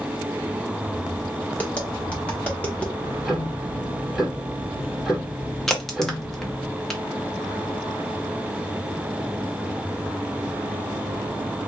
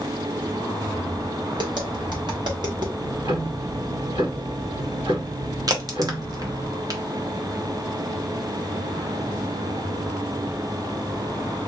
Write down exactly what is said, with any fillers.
(no speech)